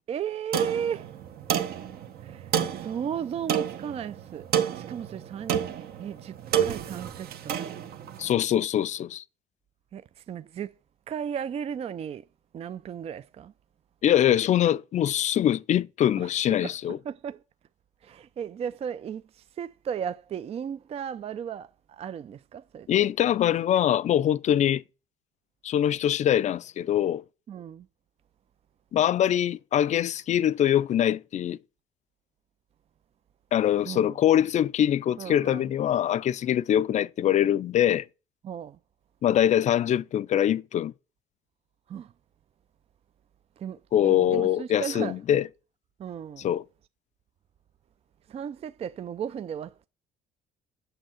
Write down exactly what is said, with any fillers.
えー、想像もつかないです。しかもそれさんじゅう、え、じゅっかいさんセット。そうそうそうそう。え、ちょっと待って、じゅっかい上げるのに何分ぐらいですか？いやいや、そんな、もうすぐいっぷんもしないですよ。え、じゃあそれいちセットやってインターバルはあるんですか？それインターバルはもう本当にその人次第なんですけど、うん、まああんまり上げすぎると良くないってあの、うん、その効率よく筋肉をつけるためには上げすぎると良くないって言われるんで、うん、まあ大体さんじゅっぷんからいっぷん、うん、でもこう休んで、うん、そうさんセットやってもごふんで終わっ